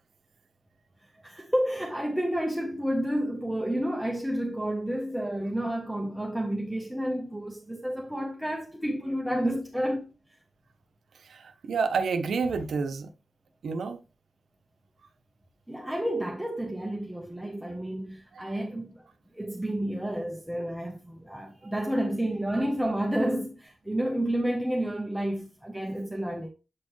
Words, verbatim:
I think I should put this, po- you know, I should record this, uh, you know, our, com- our communication and post this as a podcast. People would understand. Yeah, I agree with this. You know, Yeah, I mean that is the reality of life. I mean, I it's been years, and I have. Uh, that's what I'm saying. Learning from others, you know, implementing in your life again. It's a learning.